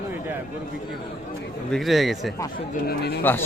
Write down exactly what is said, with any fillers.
বিক্রি হয়ে গেছে।